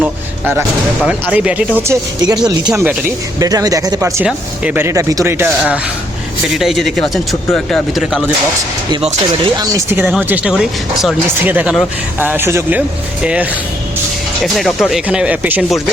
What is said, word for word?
রাখতে পারবেন। আর এই ব্যাটারিটা হচ্ছে এগুলো হচ্ছে লিথিয়াম ব্যাটারি। ব্যাটারি আমি দেখাতে পারছি না, এই ব্যাটারিটা ভিতরে এটা ব্যাটারিটা এই যে দেখতে পাচ্ছেন ছোট্ট একটা ভিতরে কালো যে বক্স, এই বক্সটা ব্যাটারি আমি নিচ থেকে দেখানোর চেষ্টা করি, সরি নিচ থেকে দেখানোর সুযোগ নেই। এখানে ডক্টর এখানে পেশেন্ট বসবে।